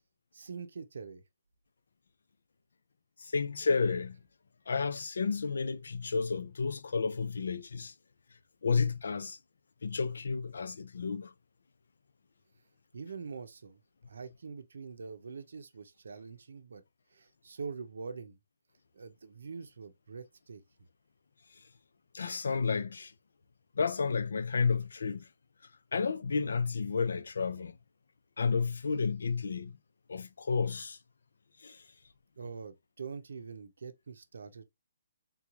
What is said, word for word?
Cinque Terre. Cinque I have seen so many pictures of those colorful villages. Was it as picturesque as it looked? Even more so, hiking between the villages was challenging but so rewarding. Uh, the views were breathtaking. That sound like that sound like my kind of trip. I love being active when I travel. And the food in Italy, of course. Oh, don't even get me started